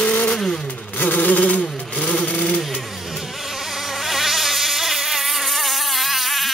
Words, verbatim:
(no speech)